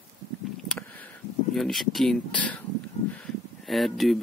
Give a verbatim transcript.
Jön is kint erdőbe.